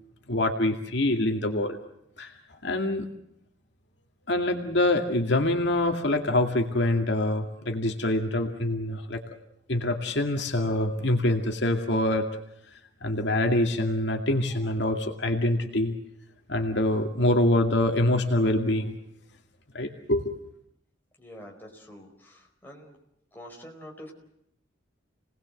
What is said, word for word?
what we feel in the world. And and like the examine of like how frequent uh, like digital inter- in, like interruptions uh, influence the self-worth and the validation, attention, and also identity, and uh, moreover the emotional well-being, right? Yeah, that's true. And constant notifications